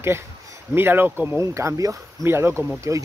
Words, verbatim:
Que míralo como un cambio, míralo como que hoy